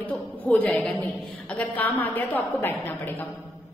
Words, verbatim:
तो हो जाएगा नहीं, अगर काम आ गया तो आपको बैठना पड़ेगा।